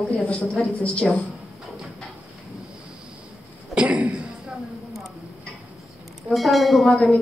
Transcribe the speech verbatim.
Конкретно, что творится с чем? С иностранными бумагами. С иностранными бумагами